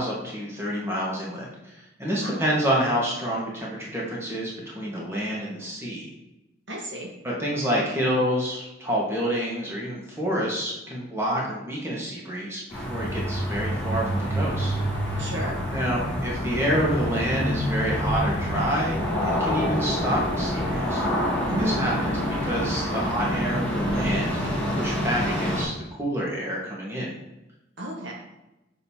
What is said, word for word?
up to thirty miles inland. And this depends on how strong the temperature difference is between the land and the sea. But things like hills, tall buildings, or even forests can block or weaken a sea breeze before it gets very far from the coast. Now, if the air over the land is very hot or dry, it can even stop the sea breeze. And this happens because the hot air over the land can push back against the cooler air coming in. Okay.